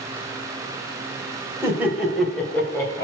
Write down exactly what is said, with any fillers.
(no speech)